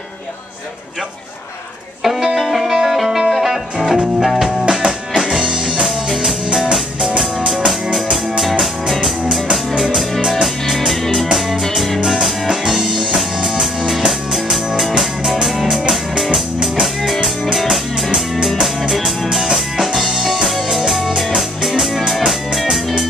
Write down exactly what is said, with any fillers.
Yep.